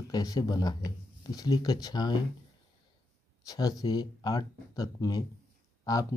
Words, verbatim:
कैसे बना है। पिछली कक्षाएं छः से आठ तक में आप